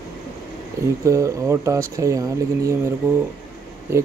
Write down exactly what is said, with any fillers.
एक और टास्क है यहाँ, लेकिन ये मेरे को